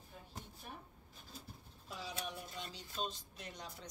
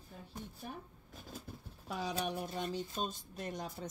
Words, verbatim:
Cajita para los ramitos de la presentación.